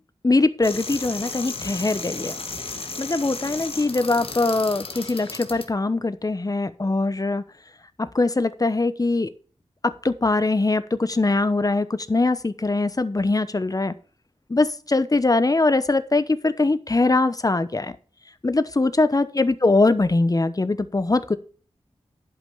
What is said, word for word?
मेरी प्रगति जो है ना कहीं ठहर गई है। मतलब होता है ना कि जब आप अ, किसी लक्ष्य पर काम करते हैं और आपको ऐसा लगता है कि अब तो पा रहे हैं, अब तो कुछ नया हो रहा है, कुछ नया सीख रहे हैं, सब बढ़िया चल रहा है। बस चलते जा रहे हैं और ऐसा लगता है कि फिर कहीं ठहराव-सा आ गया है। मतलब सोचा था कि अभी तो और बढ़ेंगे आगे, अभी तो बहुत कुछ